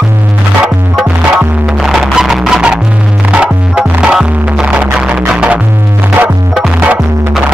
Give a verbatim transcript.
(no speech)